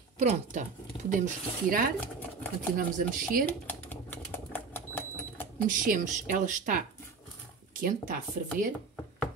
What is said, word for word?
Pronto, podemos retirar, continuamos a mexer, mexemos, ela está quente, está a ferver,